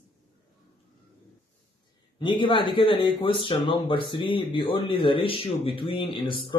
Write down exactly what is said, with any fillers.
نيجي بعد كده لكويستشن نمبر ثلاثة بيقول لي the ratio between inscribed